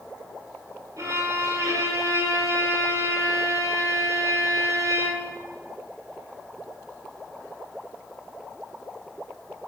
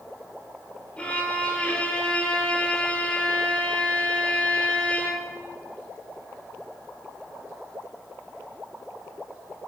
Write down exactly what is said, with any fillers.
(no speech)